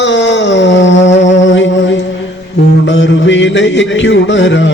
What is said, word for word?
ഉണർവിലേക്കുണരാ